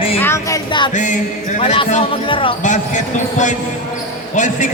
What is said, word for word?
Uncle Dad, wala ako maglaro. Basket two points. All six.